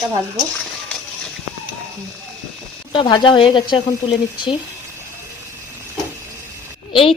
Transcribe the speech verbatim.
ভাজবো। ভাজা হয়ে গেছে, এখন তুলে নিচ্ছি। এই